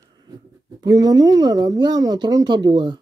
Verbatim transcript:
Primo numero abbiamo trentadue.